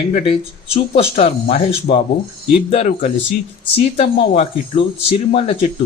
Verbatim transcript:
Venkatesh, super star Mahesh Babu ఇద్దరు కలిసి సీతమ్మ వాకిట్లో సిరిమల్ల చెట్టు